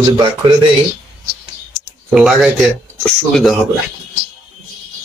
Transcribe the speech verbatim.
যদি ভাগ করে দেই তো লাগাইতে সুবিধা হবে।